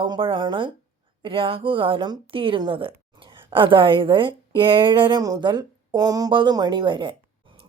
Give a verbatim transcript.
ആകുമ്പോഴാണ് രാഹുകാലം തീരുന്നത്. അതായത് ഏഴര മുതൽ ഒമ്പത് മണി വരെ.